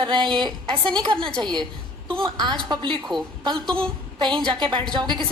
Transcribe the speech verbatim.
कर रहे हैं, ये ऐसे नहीं करना चाहिए। तुम आज पब्लिक हो, कल तुम कहीं जाके बैठ जाओगे किसी